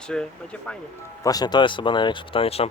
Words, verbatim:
czy będzie fajnie. Właśnie to jest chyba największe pytanie, czy nam